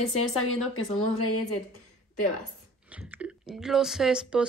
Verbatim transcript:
ser sabiendo que somos reyes de Tebas. Los esposos